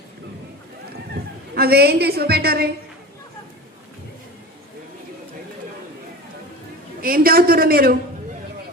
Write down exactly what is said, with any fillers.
అవేంటి చూపెట్టరే ఏం చదువుతున్నారు మీరు?